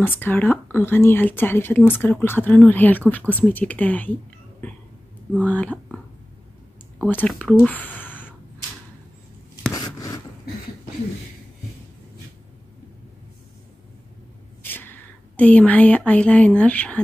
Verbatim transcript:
ماسكارا غنية على التعريف. هاد الماسكارا كل خطره نوريها لكم في الكوسميتيك تاعي. فوالا واتر بروف، داية معايا ايلاينر